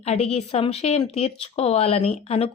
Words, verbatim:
అడిగి సంశయం తీర్చుకోవాలని అనుకు